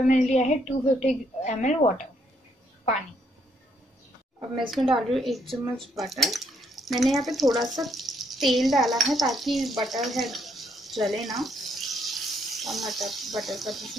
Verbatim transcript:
मैंने लिया है to fifty M L water पानी। अब मैं इसमें डाल रही हूँ एक चम्मच बटर। मैंने यहाँ पे थोड़ा सा तेल डाला है ताकि बटर है जले ना, टमाटर बटर का